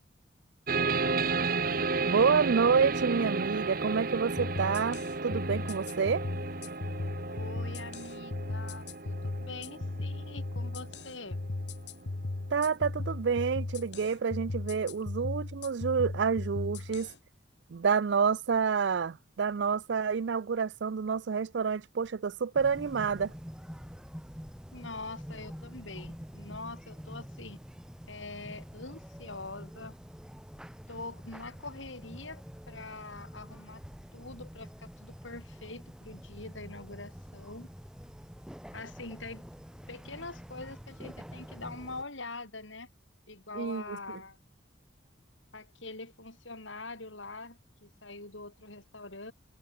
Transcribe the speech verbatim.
Boa noite, minha amiga. Como é que você tá? Tudo bem com você? Oi, amiga, tudo bem? Sim, e com você? Tá, tá tudo bem. Te liguei para a gente ver os últimos ju- ajustes da nossa da nossa inauguração do nosso restaurante. Poxa, eu tô super animada. Nossa, eu também. Nossa, eu tô assim, é, ansiosa, tô na correria pra arrumar tudo, pra ficar tudo perfeito pro dia da inauguração. Assim, tem pequenas coisas que a gente tem que dar uma olhada, né? Igual Isso. a aquele funcionário lá que saiu do outro restaurante.